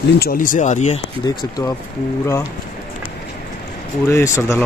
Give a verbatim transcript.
लिन चौली से आ रही है, देख सकते हो आप पूरा पूरे सरदार